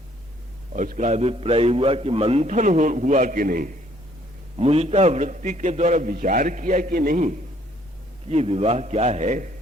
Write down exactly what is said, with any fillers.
और उसका अभिप्राय हुआ कि मंथन हुआ कि नहीं, मुदिता वृत्ति के द्वारा विचार किया कि नहीं कि ये विवाह क्या है।